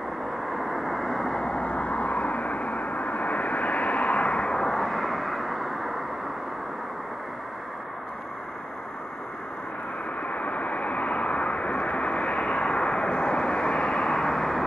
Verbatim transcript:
(no speech)